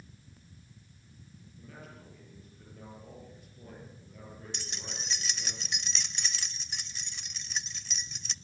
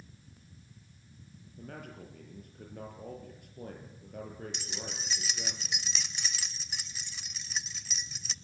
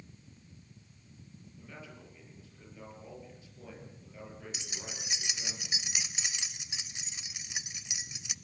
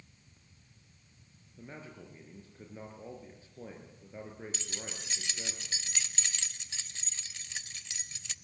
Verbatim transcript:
The magical meanings could not all be explained without a great variety of examples.